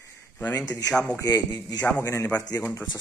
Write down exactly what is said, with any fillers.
Sicuramente diciamo che, diciamo che nelle partite contro il